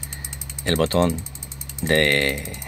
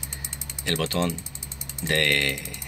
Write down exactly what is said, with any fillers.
el botón de